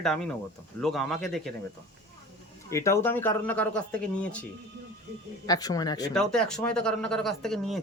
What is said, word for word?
আমি নেবো তো, লোক আমাকে দেখে নেবে তো। এটাও তো আমি কারোর না কারো কাছ থেকে নিয়েছি এক সময় না, এটাও তো এক সময় তো কারোর না কারো কাছ থেকে নিয়েছি।